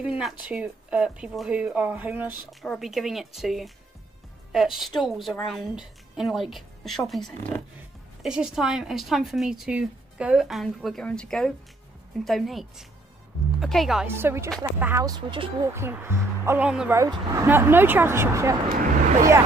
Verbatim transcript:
giving that to uh, people who are homeless, or I'll be giving it to uh, stalls around in like a shopping centre. This is time, it's time for me to go, and we're going to go and donate. Okay guys, so we just left the house, we're just walking along the road. No, no charity shops yet, but yeah.